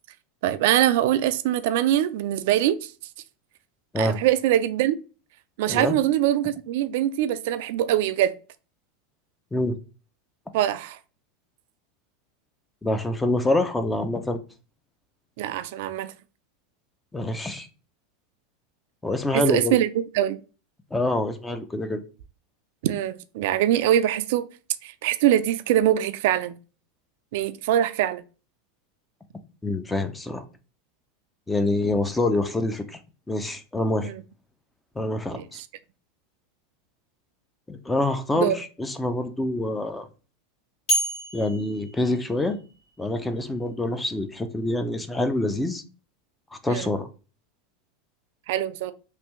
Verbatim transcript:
طيب انا هقول اسم تمانية بالنسبه لي. انا اه. بحب الاسم ده جدا. مش عارفه، ما ايوه. اظنش برضه ممكن اسميه لبنتي، بس انا بحبه قوي بجد. مم. فرح. ده عشان فيلم فرح ولا عامة؟ لا، عشان عامه. ماشي. هو اسم بحسه حلو اسم برضه. لذيذ قوي. اه، هو اسم حلو كده كده. امم بيعجبني قوي، بحسه بحسه لذيذ كده، مبهج فعلا. يعني فرح فعلا. مم، فاهم الصراحة. يعني واصلة لي واصلة لي الفكرة. ماشي، أنا موافق. امم أنا موافق على الاسم. ماشي. أنا دور. هختار اسم برضه آه، يعني بيزك شوية، ولكن اسم برضه نفس الفكرة دي، يعني اسم حلو لذيذ. هختار امم سارة. حلو، صح.